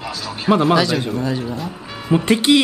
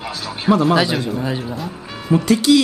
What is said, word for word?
まだまだ大丈夫だな。大丈夫だな。もう敵